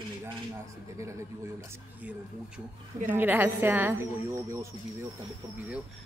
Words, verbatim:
Me ganas, de veras les digo yo, las quiero mucho. Gracias. Les digo yo, veo sus videos tal vez por video